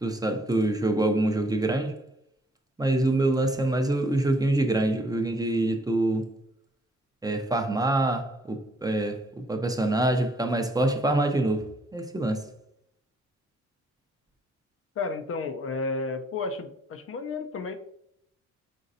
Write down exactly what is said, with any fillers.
Tu sabe, tu jogou algum jogo de grind? Mas o meu lance é mais o, o joguinho de grind, o joguinho de, de tu é, farmar o, é, o personagem, ficar mais forte e farmar de novo. É esse lance. Cara, então, é... pô, acho, acho maneiro também.